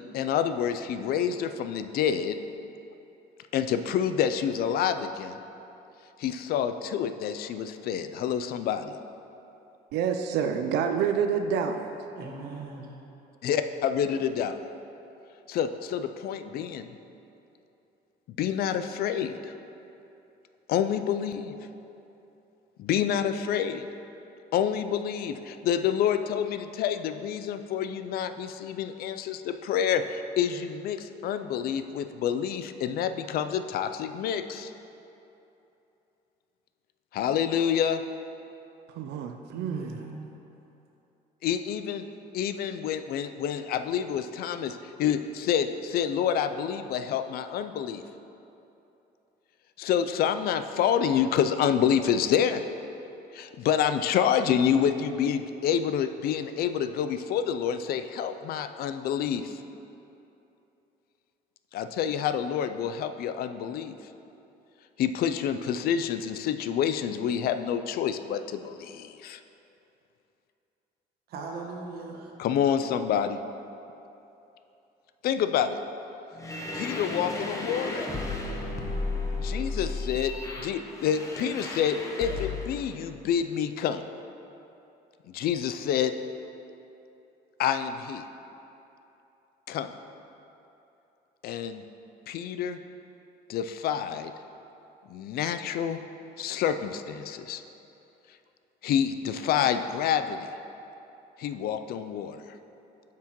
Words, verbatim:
In other words, he raised her from the dead, and to prove that she was alive again, he saw to it that she was fed. Hello, somebody. Yes, sir. Got rid of the doubt. Yeah, got rid of the doubt. So, so the point being, be not afraid. Only believe. Be not afraid. Only believe. The, the Lord told me to tell you the reason for you not receiving answers to prayer is you mix unbelief with belief, and that becomes a toxic mix. Hallelujah. Come on. Mm. Even, even when, when, when I believe it was Thomas who said, said, Lord, I believe, but help my unbelief. So, so I'm not faulting you because unbelief is there. But I'm charging you with you being able to being able to go before the Lord and say, help my unbelief. I'll tell you how the Lord will help your unbelief. He puts you in positions and situations where you have no choice but to believe. Hallelujah. Come on, somebody. Think about it. Peter walking on water. Jesus said, Peter said, if it be you, bid me come. Jesus said, I am he. Come. And Peter defied natural circumstances. He defied gravity. He walked on water.